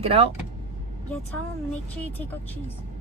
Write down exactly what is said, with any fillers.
Get out. Yeah, tell him, make sure you take out cheese.